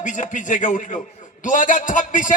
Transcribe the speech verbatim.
BJP জেগে উঠলো। দু হাজার ছাব্বিশে